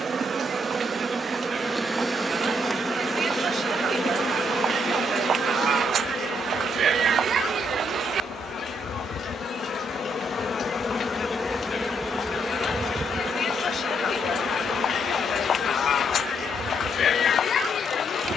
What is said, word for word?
(no speech)